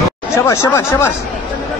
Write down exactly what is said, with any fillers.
शाबाश शाबाश शाबाश।